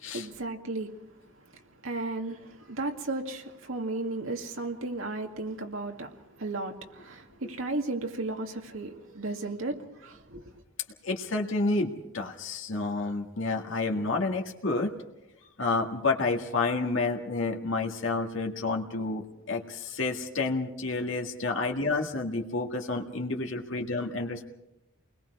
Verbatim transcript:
Exactly. And that search for meaning is something I think about a a lot. It ties into philosophy, doesn't it? It certainly does. Um, yeah, I am not an expert, uh, but I find my, uh, myself uh, drawn to existentialist ideas, uh, the focus on individual freedom and responsibility.